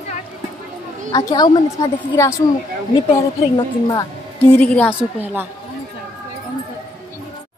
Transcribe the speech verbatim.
आके आउ मैंने था देखि रासु नि पेरे फेरि नकिनमा किनिरि रासु को हला